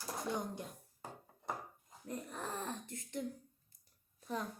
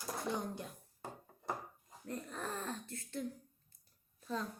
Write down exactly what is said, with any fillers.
Tamam gel. Ne? Aa düştüm. Tamam.